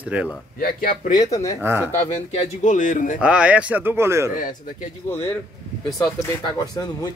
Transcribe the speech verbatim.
Estrela. E aqui a preta, né? Ah. Você tá vendo que é de goleiro, né? Ah, essa é do goleiro. É, essa daqui é de goleiro. O pessoal também tá gostando muito.